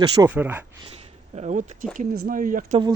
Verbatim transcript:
шофера. От тільки не знаю, як та